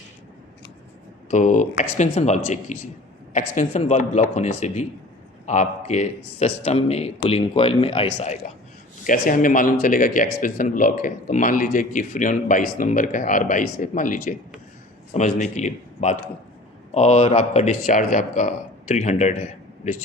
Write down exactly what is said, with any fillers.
तो expansion valve check कीजिए। Expansion valve block होने से भी आपके सिस्टम में कूलिंग कॉइल में आइस आएगा। कैसे हमें मालूम चलेगा कि एक्सपेंशन ब्लॉक है? तो मान लीजिए कि फ्रीऑन बाईस नंबर का है, आर बाईस है, मान लीजिए समझने के लिए बात हो, और आपका डिस्चार्ज आपका तीन सौ है,